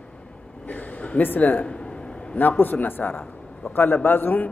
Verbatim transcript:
مثل ناقوس النصارى، وقال بعضهم